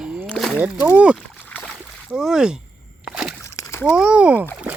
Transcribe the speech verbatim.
เด็ดตู้เอ้ยโอ้